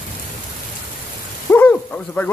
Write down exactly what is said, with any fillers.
Woohoo! That was a big one.